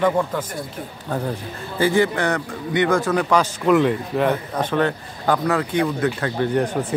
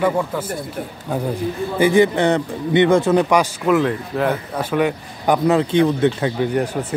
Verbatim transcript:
করতেছে আর কি। আচ্ছা আচ্ছা, এই যে নির্বাচনে পাশ করলে আসলে আপনার কি উদ্যোগ থাকবে যে আসলে